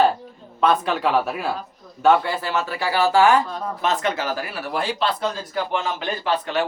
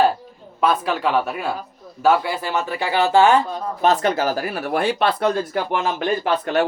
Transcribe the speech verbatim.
Pascal कहलाता है ना, दाब का ऐसा मात्रा क्या कहलाता है, पास्कल कहलाता है ना। वही पास्कल जिसका पूरा नाम ब्लेज पास्कल है